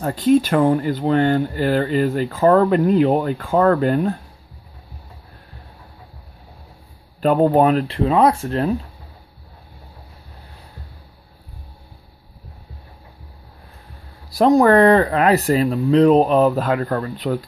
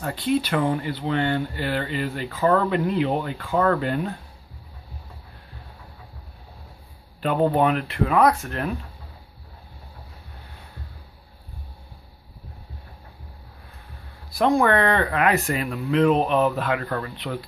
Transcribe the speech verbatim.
A ketone is when there is a carbonyl, a carbon, double bonded to an oxygen. Somewhere, I say, in the middle of the hydrocarbon. So it's